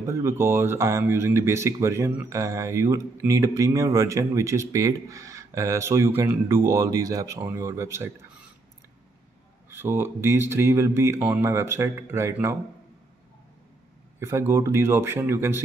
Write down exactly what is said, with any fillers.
because I am using the basic version. Uh, you need a premium version which is paid, uh, so you can do all these apps on your website. So these three will be on my website right now. If I go to these options, you can see